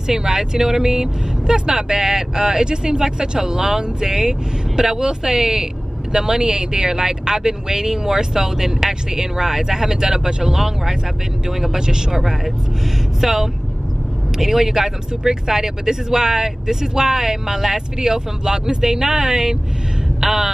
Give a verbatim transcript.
rides, you know what I mean? That's not bad. Uh, it just seems like such a long day, but I will say the money ain't there. Like, I've been waiting more so than actually in rides. I haven't done a bunch of long rides. I've been doing a bunch of short rides. So anyway, you guys, I'm super excited, but this is why this is why my last video from Vlogmas Day nine, um